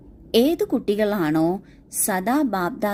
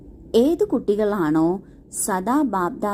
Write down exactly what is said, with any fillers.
ഏതു കുട്ടികളാണോ സദാ ബാബ്ദാദ